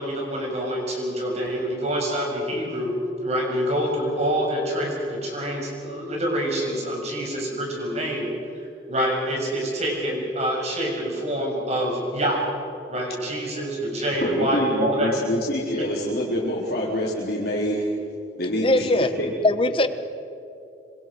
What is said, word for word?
even when they go into Jordan. We go inside the Hebrew, right? We go through all their trans the transliterations of Jesus' original name, right? It's, it's taken uh, shape and form of Yahweh, right? Jesus, the J, the Y, all that. We see that there's a little bit more progress to be made. That needs yeah, yeah. And we take